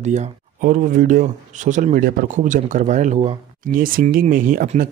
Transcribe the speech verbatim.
दिया और वो वीडियो सोशल मीडिया पर खूब जमकर वायरल हुआ। ये सिंगिंग में ही अपना